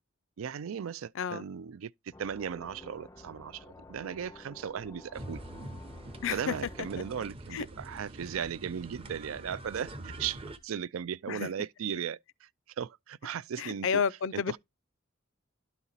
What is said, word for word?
يعني إيه مثلًا آه. جِبت تمانية من عشرة والّا تسعة من عشرة ده أنا جايب خمسة وأهلي بيسقّفوا لي، فده بقى كان من النوع اللي كان بيبقى حافز يعني جميل جدًا يعني، عارفة ده الشخص اللي كان بيهوّن عليّا كتير يعني، اللي هو محسّسني إن أنتم أيوه كنت أنتم بت